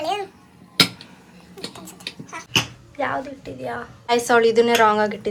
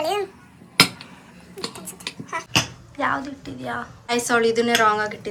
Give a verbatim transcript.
ಯಾವ್ದು ಇಟ್ಟಿದ್ಯಾ? ಐಸ್ ಅವಳು ಇದನ್ನೇ ರಾಂಗ್ ಆಗಿ ಇಟ್ಟಿದ್ಯಾ.